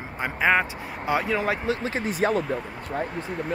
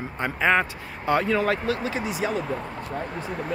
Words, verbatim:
I'm at, uh, you know, like look, look at these yellow buildings, right? You see the